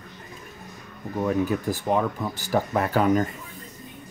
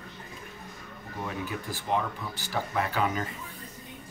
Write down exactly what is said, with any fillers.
We'll go ahead and get this water pump stuck back on there.